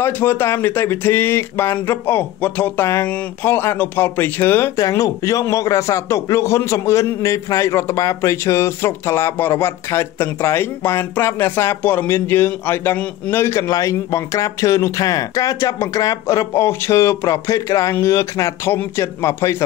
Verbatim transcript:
ដោយធ្វើតាមនីតិវិធីបានរឹបអូសវត្ថុតាងផលអនុផលព្រៃឈើទាំងនោះយកមករក្សាទុកលោកហ៊ុនសំអឿននៃផ្នែករដ្ឋបាលព្រៃឈើស្រុកថ្លាបរវត្តខេត្តតឹងត្រែងបានប្រាប់អ្នកសារព័ត៌មានយើងឲ្យដឹងនៅកន្លែងបង្ក្រាបឈើនោះថាការចាប់បង្ក្រាបរឹបអូសឈើប្រភេទក្តារងឿខ្នាតធំជិតยี่สิบ